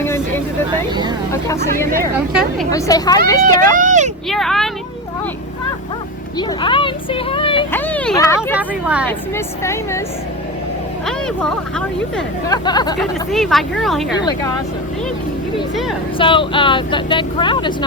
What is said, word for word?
Into the thing? Yeah. Okay, I'll see you in there. Okay. I'll say hi, Miss Carol. Hey. You're on. You're on. Say hi. Hey, oh, how's everyone? It's Miss Famous. Hey, well, how are you been? It's good to see my girl here. You look awesome. Thank you. You do too. So uh, th that crowd is not.